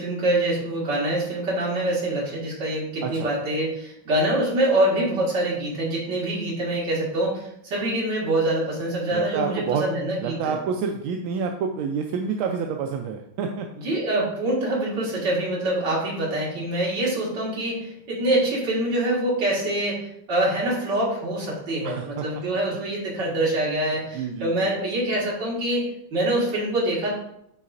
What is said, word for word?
Film का जैसे वो गाना है, इस फ़िल्म का नाम है वैसे लक्ष्य जिसका ये कितनी अच्छा। बातें गाना है, उसमें और भी बहुत सारे गीत हैं, जितने भी गीत हैं मैं ये कह सकता हूँ, सभी गीत मुझे बहुत ज़्यादा पसंद हैं। सबसे ज़्यादा लगता जो है आपको मुझे बहुत पसंद है ना लगता है गीत आपको सिर्फ़ गीत नहीं आपको ये फ़िल्म भी काफ़ी ज़्यादा पसंद है। जी अ, पूर्णतः बिल्कुल सच है, अभी मतलब आप ही बताएँ कि मैं ये सोचता हूँ कि इतनी अच्छी फ़िल्म जो है वो कैसे अ, है ना फ्लॉप हो सकती है। मतलब जो है उसमें ये दिखा दर्शाया गया है। जी, अ, जी। मैं ये कह सकता हूँ कि मैंने उस फ़िल्म को देखा